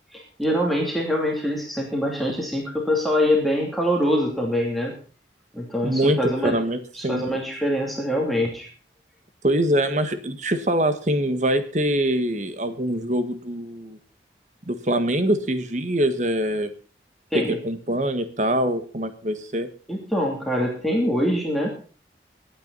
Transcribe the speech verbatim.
Geralmente, realmente, eles se sentem bastante assim, porque o pessoal aí é bem caloroso também, né? Então isso faz Muito, cara, uma, muito, isso faz sim. uma diferença realmente. Pois é, mas deixa eu falar assim, vai ter algum jogo do, do Flamengo esses dias? É, tem que Tem. acompanha e tal? Como é que vai ser? Então, cara, tem hoje, né?